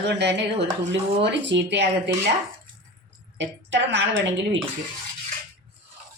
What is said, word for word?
അതുകൊണ്ട് തന്നെ ഇത് ഒരു തുള്ളി പോലും ചീത്തയാകത്തില്ല, എത്ര നാൾ വേണമെങ്കിലും ഇരിക്കും.